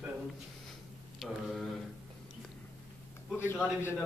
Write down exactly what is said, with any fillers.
Äh, wo wir gerade wieder